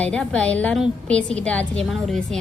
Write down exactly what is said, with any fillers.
இது அப்போ எல்லாரும் பேசிக்கிட்டு ஆச்சரியமான ஒரு விஷயம்.